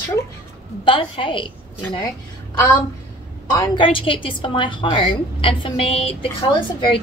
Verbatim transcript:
But hey, you know, um, I'm going to keep this for my home, and for me, the colours are very